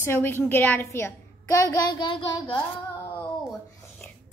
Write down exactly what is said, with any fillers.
so we can get out of here. Go, go, go, go, go.